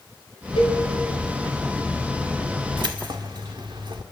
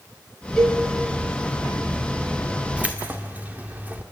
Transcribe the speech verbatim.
(no speech)